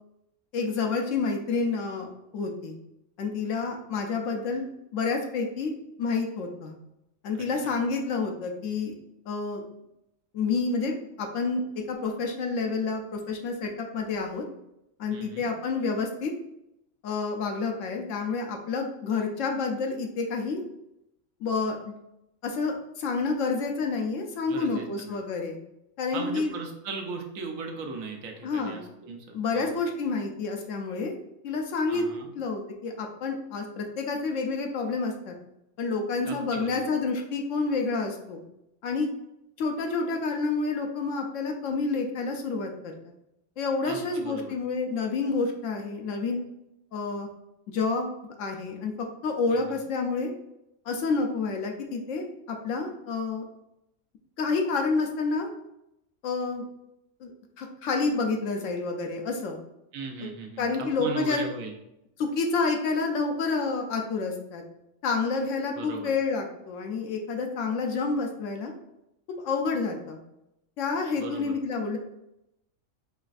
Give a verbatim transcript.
एक जवळची मैत्रीण अ, होती आणि तिला माझ्याबद्दल बऱ्याचपैकी माहीत होतं आणि तिला अच्छा. सांगितलं होतं, की अ, मी म्हणजे आपण एका प्रोफेशनल लेव्हलला, प्रोफेशनल सेटअपमध्ये आहोत आणि हं, तिथे हं. आपण व्यवस्थित अ, वागलं पाहिजे. त्यामुळे आपलं घरच्याबद्दल इथे काही ब असं सांगणं गरजेचं नाहीये, सांगू नकोस गरजेचं नाही. वगैरे. हां, कारण म्हणजे की पर्सनल गोष्टी उघड करू नये त्या ठिकाणी हां, असं तुमचं हां. बऱ्याच गोष्टी माहिती असल्यामुळे तिला हां, हां. सांगितलं होतं, की आपण आज प्रत्येकाचे वेगवेगळे प्रॉब्लेम असतात. पण लोकांचा अगदी बघण्याचा बरोबर. दृष्टिकोन वेगळा असतो आणि छोट्या-छोट्या कारणामुळे लोकं मग आपल्याला कमी लेखायला सुरुवात करतात. एवढ्याशाच अगदी बरोबर. गोष्टीमुळे नवीन गोष्ट आहे, नवीन अ, जॉब आहे आणि फक्त हं, ओळख हं. असल्यामुळे असं नको व्हायला, की तिथे आपला अ, काही कारण नसताना अ, खा खाली बघितलं जाईल वगैरे असं. हं, अ, हं, हं, हं. कारण की अपमान लोकं ज्या वगैरे होईल. चुकीचं ऐकायला लवकर अ, आतुर असतात. चांगलं घ्यायला खूप बरोबर. वेळ लागतो आणि एखादा चांगला जम बसवायला खूप अवघड जातं. त्या हेतूने बरोबर. मी तिला बोलले